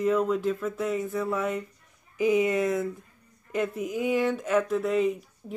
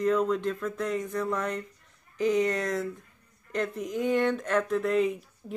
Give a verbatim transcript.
deal with different things in life. And at the end, after they